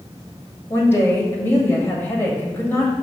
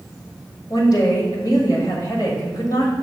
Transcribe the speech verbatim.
One day, Amelia had a headache and could not